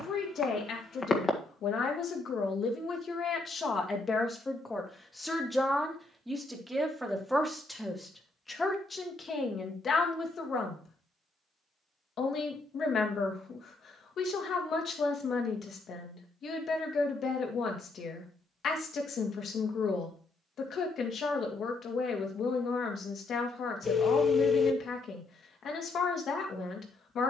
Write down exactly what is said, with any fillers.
every day after dinner, when I was a girl living with your Aunt Shaw at Beresford Court, Sir John used to give for the first toast, 'Church and King, and down with the rump.' Only remember, we shall have much less money to spend. You had better go to bed at once, dear. Ask Dixon for some gruel. The cook and Charlotte worked away with willing arms and stout hearts at all the moving and packing, and as far as that went, Margaret